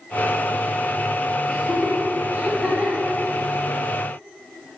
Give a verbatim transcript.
(no speech)